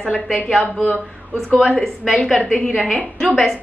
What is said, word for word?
ऐसा लगता है कि अब उसको बस स्मेल करते ही रहें। जो बेस्ट